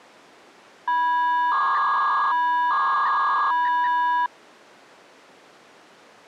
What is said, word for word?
(no speech)